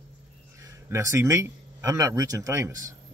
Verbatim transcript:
Now, see me, I'm not rich and famous.